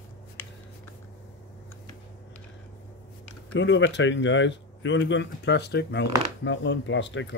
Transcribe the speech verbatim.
Don't overtighten, guys. You only go into plastic, melt it, melt on plastic.